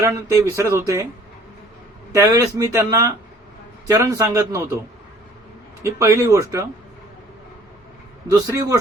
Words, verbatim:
कारण ते विसरत होते त्यावेळेस मी त्यांना चरण सांगत नव्हतो. ही पहिली गोष्ट. दुसरी गोष्ट